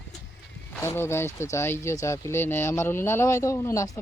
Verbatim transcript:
ચાલો ગાઈસ તો ચા આવી ગયો, ચા પી લઈને અમારે ઓલું ના લવાય તો નાસ્તો